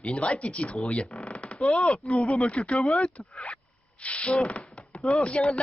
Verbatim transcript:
Une vraie petite citrouille. Oh, mais on vend ma cacahuète. Oh, oh. Viens là.